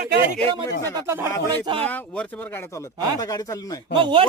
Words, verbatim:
कार्यक्रमाच्या शेतातला झाड तोडायचा वर्षभर गाड्या चालत आता गाडी चालली नाही.